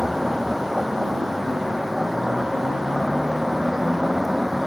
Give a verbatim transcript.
(no speech)